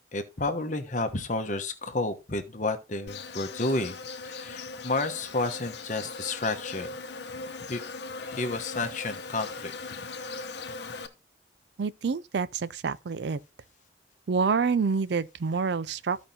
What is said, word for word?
It probably helped soldiers cope with what they were doing. Mars wasn't just distraction, it, it was sanctioned conflict. I think that's exactly it. War needed moral structure.